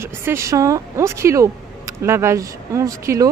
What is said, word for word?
Séchant, onze kilos. Lavage, onze kilos.